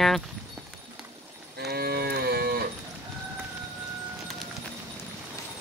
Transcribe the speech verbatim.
nha.